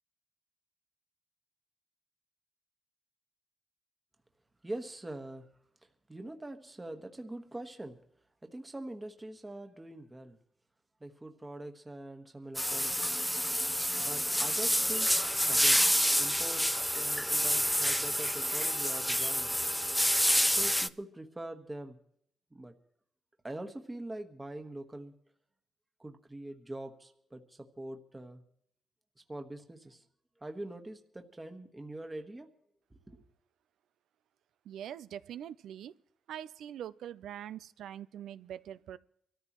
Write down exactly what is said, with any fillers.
Yes, uh, you know that's uh, that's a good question. I think some industries are doing well, like food products and some electronics, but others still struggle. Imports uh, sometimes have better technology or design, so people prefer them. But I also feel like buying local could create jobs, but support uh, small businesses. Have you noticed the trend in your area? Yes, definitely. I see local brands trying to make better products